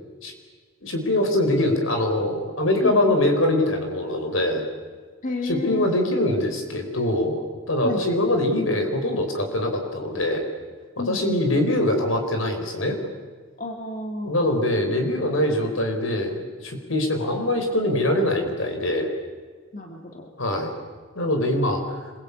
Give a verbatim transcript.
出品は普通にできるって、あの、アメリカ版のメルカリみたいなものなので、出品はできるんですけど、ただ私今まで eBay ほとんど使ってなかったので、私にレビューが溜まってないんですね。なので、レビューがない状態で出品してもあんまり人に見られないみたいで、なるほど。はい。なので今、